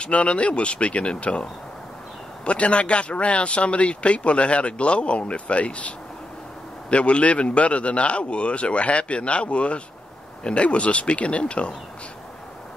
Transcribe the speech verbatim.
none of them was speaking in tongues. But then I got around some of these people that had a glow on their face, that were living better than I was, that were happier than I was, and they was a speaking in tongues.